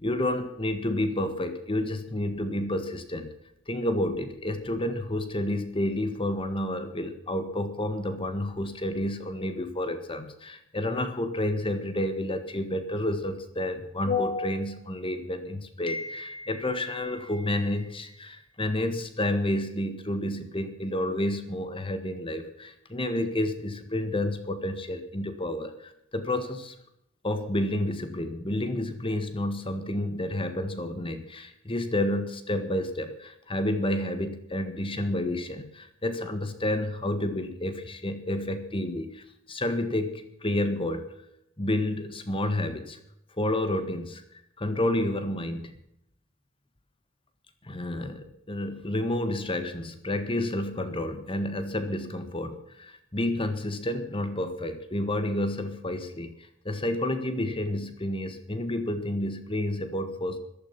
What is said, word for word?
You don't need to be perfect, you just need to be persistent. Think about it. A student who studies daily for one hour will outperform the one who studies only before exams. A runner who trains every day will achieve better results than one who trains only when inspired. A professional who manage, manages time wisely through discipline will always move ahead in life. In every case, discipline turns potential into power. The process of building discipline. Building discipline is not something that happens overnight. It is developed step by step, habit by habit, and decision by decision. Let's understand how to build efficient, effectively. Start with a clear goal. Build small habits. Follow routines. Control your mind. Uh, Remove distractions, practice self control, and accept discomfort. Be consistent, not perfect. Reward yourself wisely. The psychology behind discipline is many people think discipline is about force